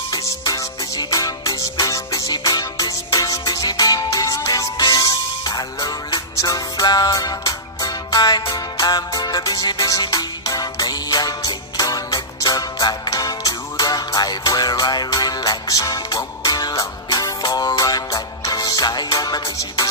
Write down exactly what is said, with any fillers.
Hello, little flower, I am the busy, busy bee. May I take your nectar back to the hive where I relax? It won't be long before I'm back, 'cause I am a busy, busy